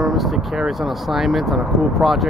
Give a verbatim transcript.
Stick carries on assignment on a cool project.